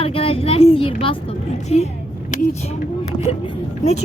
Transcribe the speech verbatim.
Arkadaşlar sihirbaz top. iki üç Ne